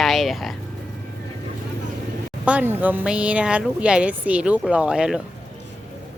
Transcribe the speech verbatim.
ใจนะคะเปิ้ลก็มีนะคะลูกใหญ่ได้สี่ลูกร้อยลูก